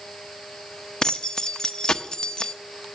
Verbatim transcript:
(no speech)